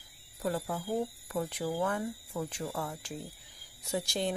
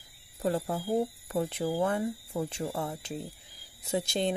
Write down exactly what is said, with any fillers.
pull up a hoop, pull through one, pull through all three. So chain